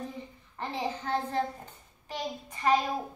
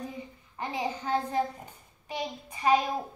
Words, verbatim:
and it has a big tail.